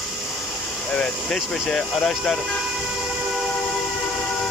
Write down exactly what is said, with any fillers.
Evet, peş peşe araçlar